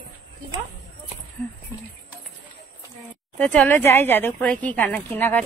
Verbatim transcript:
তো চলো যাই যাদবপুরে কি কেনাকাটা